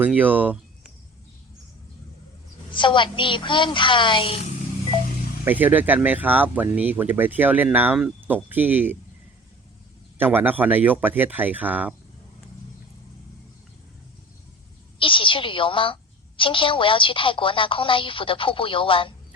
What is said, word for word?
พึ่งโยสวัสดีเพื่อนไทยไปเที่ยวด้วยกันไหมครับวันนี้ผมจะไปเที่ยวเล่นน้ำตกที่จังหวัดนครนายกประเทศไทยครับ一起去旅游吗？今天我要去泰国那空那玉府的瀑布游玩。